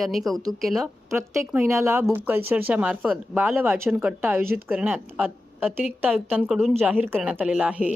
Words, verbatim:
यांनी कौतुक केलं। प्रत्येक महिन्याला बुक कल्चरच्या मार्फत बाल वाचन कट्टा आयोजित करण्यात अतिरिक्त आयुक्तांकडून जाहीर करण्यात आलेला आहे।